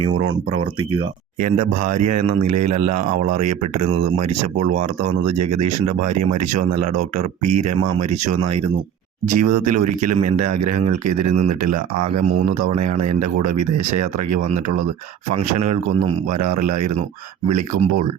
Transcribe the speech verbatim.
Neuron പ്രവർത്തിക്കുക. എൻ്റെ ഭാര്യ എന്ന നിലയിലല്ല അവൾ അറിയപ്പെട്ടിരുന്നത്. മരിച്ചപ്പോൾ വാർത്ത വന്നത് ജഗദീഷിൻ്റെ ഭാര്യ മരിച്ചുവെന്നല്ല, ഡോക്ടർ പി രമ മരിച്ചുവെന്നായിരുന്നു. ജീവിതത്തിൽ ഒരിക്കലും എൻ്റെ ആഗ്രഹങ്ങൾക്ക് എതിരെ നിന്നിട്ടില്ല. ആകെ മൂന്ന് തവണയാണ് എൻ്റെ കൂടെ വിദേശയാത്രയ്ക്ക് വന്നിട്ടുള്ളത്. ഫംഗ്ഷനുകൾക്കൊന്നും വരാറില്ലായിരുന്നു. വിളിക്കുമ്പോൾ